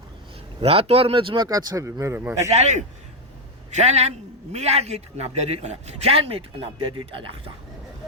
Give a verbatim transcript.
რატო არ მეძმა კაცები მე მე ეს არის შენ მიაგიტყნავ დედიტყნა შენ მიტყნავ დედიტ ახსა